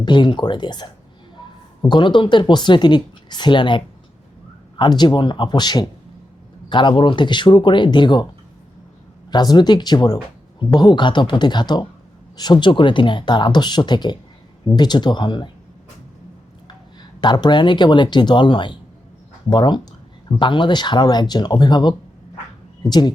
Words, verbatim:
বিলীন করে দিয়েছেন। গণতন্ত্রের প্রশ্নে তিনি ছিলেন এক আজীবন আপোষহীন। কারাবরণ থেকে শুরু করে দীর্ঘ রাজনৈতিক জীবনেও বহু ঘাত প্রতিঘাত সহ্য করে তিনি তার আদর্শ থেকে বিচ্যুত হন নাই। তার প্রয়াণে কেবল একটি দল নয়, বরং বাংলাদেশ হারালো একজন অভিভাবক, যিনি